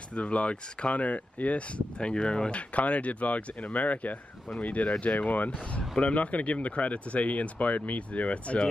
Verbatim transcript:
The vlogs. Connor, yes, thank you very much. Connor did vlogs in America when we did our J one, but I'm not going to give him the credit to say he inspired me to do it. So.